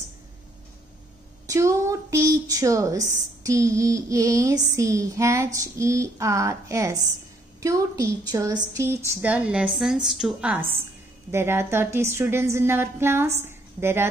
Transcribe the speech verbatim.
Two teachers, T E A C H E R S. Two teachers teach the lessons to us. There are thirty students in our class. There are